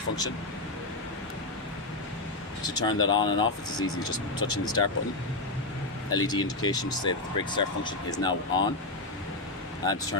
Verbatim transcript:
function. To turn that on and off, it's as easy as just touching the start button. L E D indication to say that the brake start function is now on. And to turn